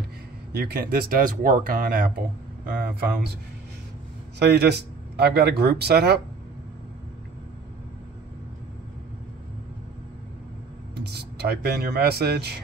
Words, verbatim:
You can. This does work on Apple uh, phones. So you just, I've got a group set up. Just type in your message.